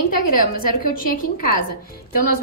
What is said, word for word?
trinta gramas, era o que eu tinha aqui em casa. Então nós